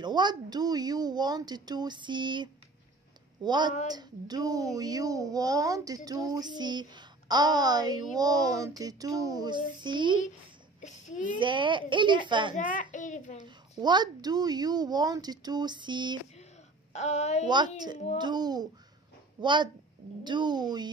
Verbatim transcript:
What do you want to see? What do you want to see? I want to see the elephant. What do you want to see? What do what do you